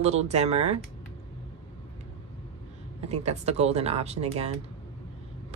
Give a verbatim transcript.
little dimmer. I think that's the golden option again.